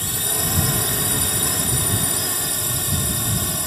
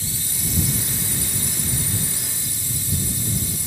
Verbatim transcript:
(no speech)